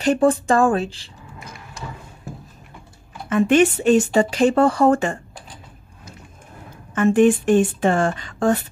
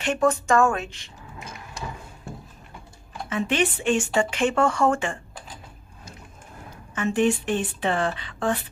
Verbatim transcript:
cable storage. And this is the cable holder. And this is the earth